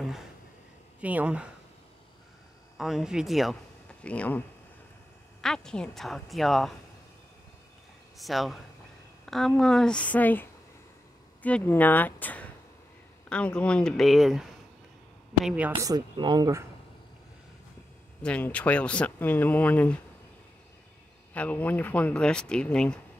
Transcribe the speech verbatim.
film, on video film. I can't talk to y'all. So, I'm going to say good night. I'm going to bed. Maybe I'll sleep longer than twelve something in the morning. Have a wonderful and blessed evening.